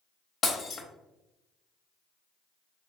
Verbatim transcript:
(no speech)